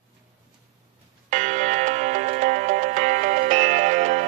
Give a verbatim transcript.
(no speech)